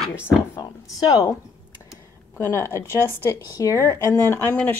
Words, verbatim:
your cell phone. So I'm going to adjust it here, and then I'm going to